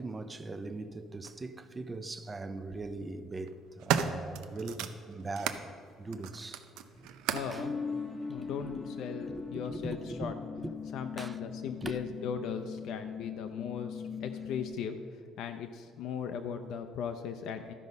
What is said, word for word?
much uh, limited to stick figures. I am really bad, uh, really bad doodles. Uh, don't sell yourself short. Sometimes the simplest doodles can be the most expressive, and it's more about the process and